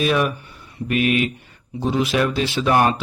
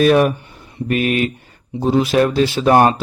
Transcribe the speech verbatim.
ਆ ਵੀ ਗੁਰੂ ਸਾਹਿਬ ਦੇ ਸਿਧਾਂਤ